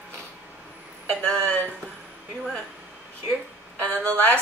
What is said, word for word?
And then we went here. And then the last